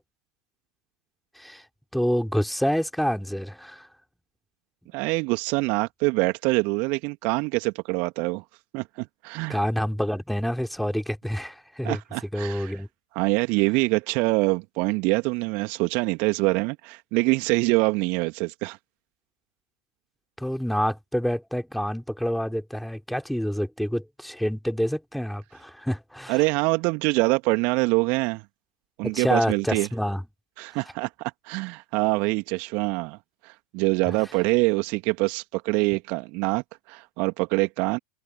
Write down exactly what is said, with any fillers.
तो गुस्सा है इसका आंसर। नहीं, गुस्सा नाक पे बैठता जरूर है, लेकिन कान कैसे पकड़वाता है वो? कान हम पकड़ते हैं ना, फिर सॉरी कहते हैं किसी का वो हो गया। हाँ यार, ये भी एक अच्छा पॉइंट दिया तुमने, मैं सोचा नहीं था इस बारे में। लेकिन सही जवाब नहीं है वैसे इसका। तो नाक पे बैठता है, कान पकड़वा देता है, क्या चीज़ हो सकती है? कुछ हिंट दे सकते हैं आप? अरे हाँ, मतलब जो ज्यादा पढ़ने वाले लोग हैं उनके अच्छा, पास मिलती है। चश्मा। हाँ भाई, चश्मा। जो ज्यादा पढ़े उसी के पास पकड़े ये का- नाक, और पकड़े कान।